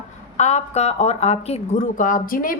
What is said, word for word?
आपका और आपके गुरु का, आप जिन्हें